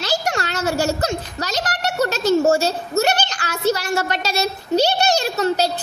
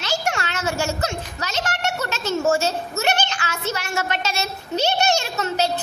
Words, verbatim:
அனைத்து மாணவர்களுக்கும் வழிபாட்டு கூட்டத்தின் போது குருவின் ஆசி வழங்கப்பட்டது. வீட்டில் இருக்கும் பெற்றோர்